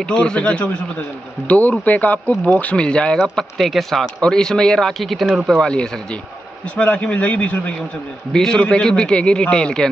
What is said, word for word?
दो रुपए का चौबीस रुपए दर्जन, दो रुपए का आपको बॉक्स मिल जाएगा पत्ते के साथ। और इसमें ये राखी कितने रुपए वाली है सर जी? इसमें राखी मिल जाएगी बीस रुपए की, बीस रुपए की बिकेगी रिटेल के।